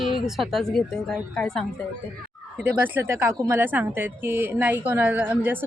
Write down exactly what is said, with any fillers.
की स्वतःच घेते, काय काय सांगता येते. तिथे बसलं त्या काकू मला सांगतायत की नाही कोणाला म्हणजे असं